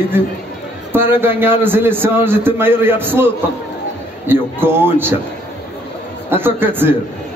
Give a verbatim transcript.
para ganhar as eleições e ter maioria absoluta. E eu concha. Então, quer dizer,